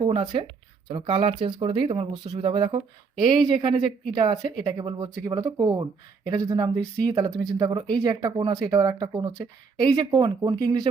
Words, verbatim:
Tone আছে, চলো colour change করে দিই, তোমার বুঝতে সুবিধা হবে। দেখো এই যে এখানে যে এটা আছে এটাকে বলবো হচ্ছে কি বলতো কোণ। এটা যদি নাম দিই সি, তাহলে তুমি চিন্তা করো এই যে একটা কোণ আছে, এটাও একটা কোণ হচ্ছে। এই যে কোণ, কোণ কি ইংলিশে